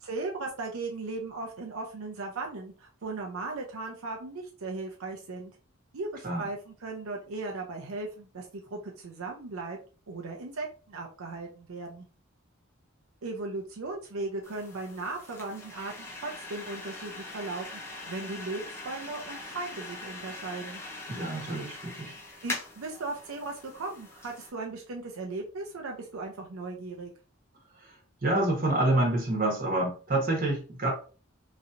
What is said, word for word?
Zebras dagegen leben oft in offenen Savannen, wo normale Tarnfarben nicht sehr hilfreich sind. Ihre Ah, Streifen können dort eher dabei helfen, dass die Gruppe zusammenbleibt oder Insekten abgehalten werden. Evolutionswege können bei nah verwandten Arten trotzdem unterschiedlich verlaufen, wenn die Lebensräume und Feinde sich unterscheiden. ja, natürlich, richtig. Wie bist du auf Zebras gekommen? Hattest du ein bestimmtes Erlebnis oder bist du einfach neugierig? Ja, so von allem ein bisschen was, aber tatsächlich ga